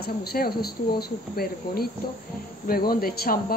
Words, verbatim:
Ese museo, eso estuvo súper bonito. Luego donde Chamba